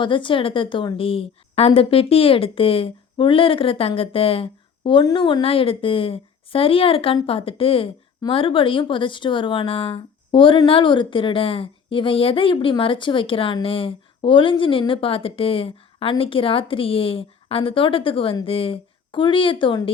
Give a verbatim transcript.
புதைச்ச இடத்த தோண்டி அந்த பெட்டியை எடுத்து உள்ளே இருக்கிற தங்கத்தை ஒன்று ஒன்றா எடுத்து சரியாக இருக்கான்னு பார்த்துட்டு மறுபடியும் புதைச்சிட்டு வருவானா. ஒரு நாள் ஒரு திருடன் இவன் எதை இப்படி மறைச்சி வைக்கிறான்னு ஒளிஞ்சு நின்று பார்த்துட்டு அன்னைக்கு ராத்திரியே அந்த தோட்டத்துக்கு வந்து குழியை தோண்டி